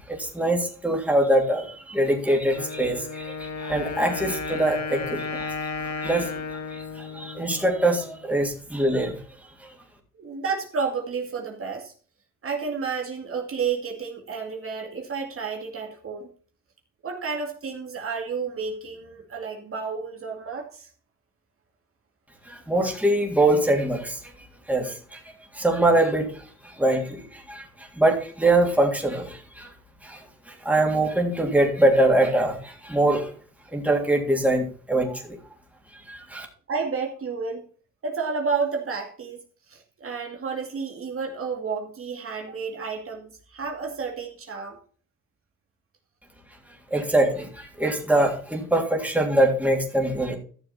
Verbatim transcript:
It's nice to have that uh, dedicated space and access to the equipment. Plus, instructors is brilliant. That's probably for the best. I can imagine a clay getting everywhere if I tried it at home. What kind of things are you making, uh, like bowls or mugs? Mostly bowls and mugs. Yes, some are a bit wonky, but they are functional. I am hoping to get better at a more intricate design eventually. I bet you will. It's all about the practice. And honestly, even a wonky handmade items have a certain charm. Exactly. It's the imperfection that makes them unique.